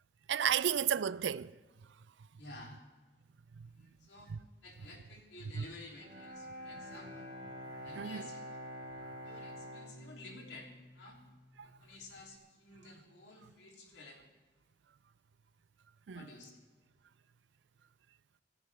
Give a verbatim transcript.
And I think it's a good thing. Yeah. So, like electric fuel delivery vehicles, for example, like years ago, they were expensive and limited. Now, companies are switching their whole fleets to electric. What do you say?